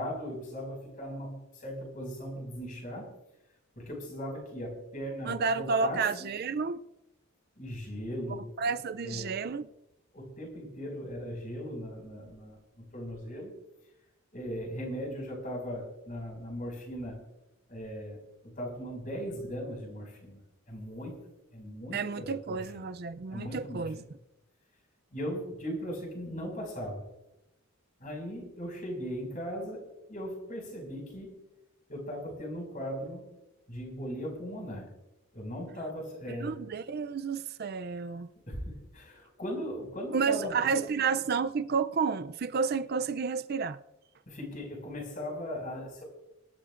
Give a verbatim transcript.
Eu precisava ficar numa certa posição para desinchar, porque eu precisava que a perna... Mandaram colocar gelo. Gelo. Compressa de é, gelo. O tempo inteiro era gelo na, na, na, no tornozelo. É, remédio, eu já estava na, na morfina, é, eu estava tomando dez gramas de morfina. É muita, é muita, é muita coisa, coisa, Rogério, muita, é muita coisa. coisa. E eu tive para você que não passava. Aí eu cheguei em casa e eu percebi que eu estava tendo um quadro de embolia pulmonar. Eu não estava... É... Meu Deus do céu! quando, quando Mas tava... a respiração ficou como? Ficou sem conseguir respirar? Fiquei, eu começava a...